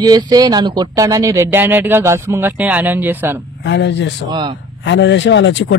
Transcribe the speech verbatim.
చేస్తే నన్ను కొట్టానని red handed గా గర్ల్స్ ముంగట్నే అనౌన్స్ చేస్తాను అనౌన్స్ చేస్తాను అనౌన్స్ చేసి వాళ్ళు వచ్చి